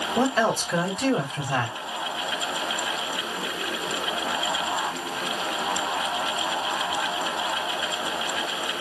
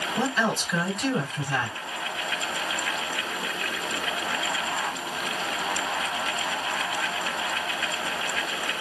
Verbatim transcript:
What else could I do after that?